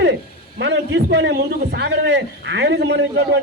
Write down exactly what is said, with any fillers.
మనం తీసుకొని ముందుకు సాగడమే ఆయనకు మనం ఇచ్చినటువంటి